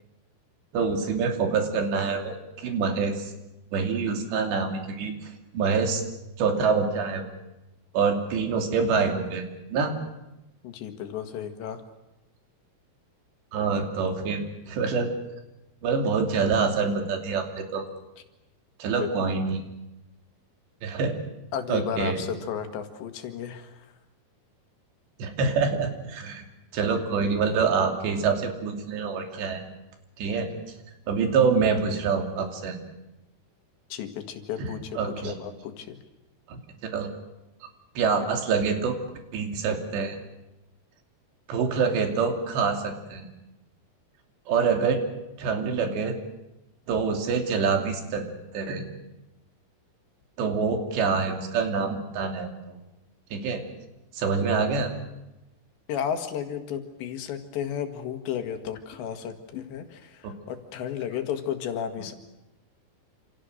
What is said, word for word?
तो उसी में फोकस करना है हमें कि महेश, वही उसका नाम है क्योंकि महेश चौथा बच्चा है और तीन उसके भाई होंगे ना। जी बिल्कुल सही कहा। हाँ तो फिर मतलब मतलब बहुत ज्यादा आसान बता दिया आपने तो। चलो कोई बात कोई नहीं। नहीं। अगली बार ओके। आपसे थोड़ा टफ पूछेंगे। चलो कोई नहीं, मतलब आपके हिसाब से पूछ लेना और क्या है। ठीक है। अभी तो मैं पूछ रहा हूँ आपसे। ठीक है ठीक है, पूछिए ओके। पूछिए, अब आप पूछिए। ओके चलो। प्यास लगे तो पी सकते हैं, भूख लगे तो खा सकते हैं, और अगर ठंड लगे तो उसे जला भी सकते हैं। तो वो क्या है, उसका नाम बताना है आपको। ठीक है। समझ में आ गया। प्यास लगे तो पी सकते हैं, भूख लगे तो खा सकते हैं, और ठंड लगे तो उसको जला भी सकते